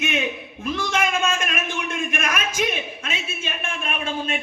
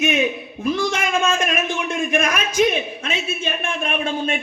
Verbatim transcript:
முன்னுதாரணமாக நடந்து கொண்டிருக்கிற ஆட்சி அனைத்து இந்திய அண்ணா திராவிட முன்னேற்ற